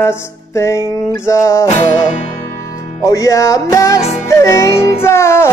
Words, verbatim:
messed things up. Oh yeah, I messed things up.